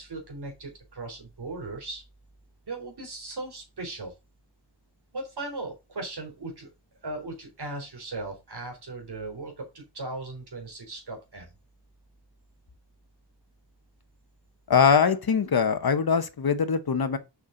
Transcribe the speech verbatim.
feel connected across borders, that would be so special. What final question would you uh, would you ask yourself after the World Cup twenty twenty-six Cup end? Uh, I think uh, I would ask whether the tournament